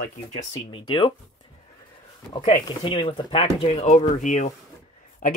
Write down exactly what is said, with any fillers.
like you've just seen me do. Okay, continuing with the packaging overview.